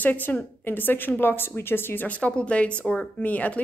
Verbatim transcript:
section, in the section blocks, we just use our scalpel blades, or me at least.